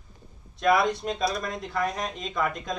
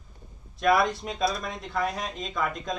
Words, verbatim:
चार इसमें कलर मैंने दिखाए हैं। एक आर्टिकल